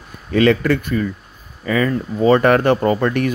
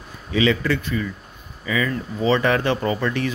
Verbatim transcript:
electric field and what are the properties